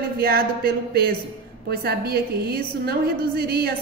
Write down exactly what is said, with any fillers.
aliviado pelo peso, pois sabia que isso não reduziria as